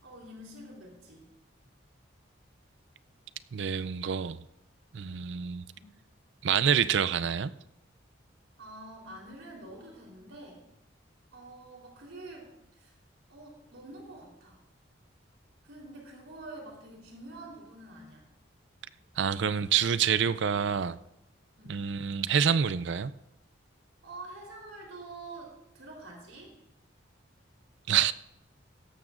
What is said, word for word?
어, 임시급여지. 매운 거, 음, 마늘이 들어가나요? 아, 마늘은 넣어도 되는데, 어, 막 그게, 어, 넣는 것 같아. 그, 근데 그거에 막 되게 중요한 부분은 아니야. 아, 그러면 주 재료가, 음. 음, 해산물인가요? 어, 해산물도 들어가지?